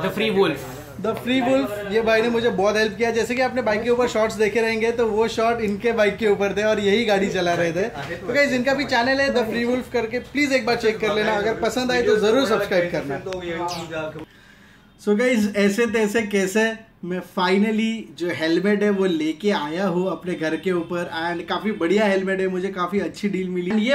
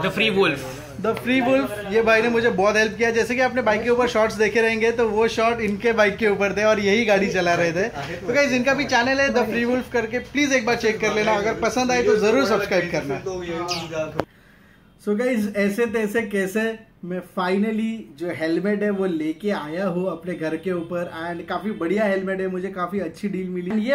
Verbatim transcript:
The free wolf the free wolf ये भाई ने मुझे बहुत हेल्प किया। जैसे कि आपने बाइक के ऊपर शॉट्स देखे रहेंगे तो वो शॉट इनके बाइक के ऊपर थे और यही गाड़ी चला रहे थे। तो गाइस इनका भी चैनल है द फ्री वुल्फ करके, प्लीज एक बार चेक कर लेना। अगर पसंद आए तो जरूर सब्सक्राइब करना। सो गाइस ऐसे तैसे कैसे मैं फाइनली जो हेलमेट है वो लेके आया हूँ अपने घर के ऊपर, एंड काफ़ी बढ़िया हेलमेट है, मुझे काफ़ी अच्छी डील मिली। ये